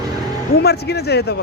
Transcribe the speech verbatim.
उमर चाहिँ किन चाहिँ यता